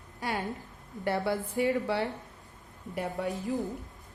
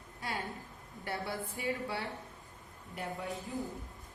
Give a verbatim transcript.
and del by z by del by u